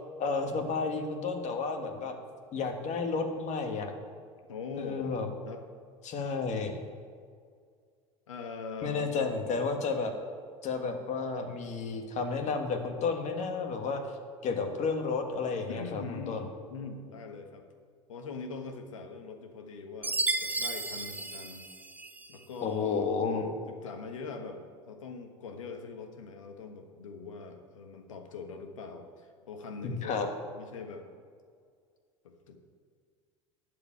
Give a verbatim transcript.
เออสบายดีคุณต้นแต่ว่าเหมือนแบบอยากได้รถใหม่อ่ะโอ้เออแบบครับใช่เอ่ไม่อแน่ใจเหมือนกันว่าจะแบบจะแบบว่ามีคำแนะนำจากคุณต้นไหมนะแบบว่าเกี่ยวกับเรื่องรถอะไรอย่างเงี้ยครับคุณต้นอืมได้เลยครับเพราะช่วงนี้ต้นก็ศึกษาเรื่องรถอยู่พอดีว่าอยากได้คันหนึ่งเหมือนกันแล้วก็โอ้โหศึกษามาเยอะอะแบบเราต้องก่อนที่เราจะซื้อรถใช่ไหมเราต้องแบบดูว่าเออมันตอบโจทย์เราหรือเปล่าเพราะคันหนึ่งก็ครับไม่ใช่แบบแบบ